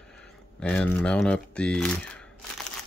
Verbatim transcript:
and mount up the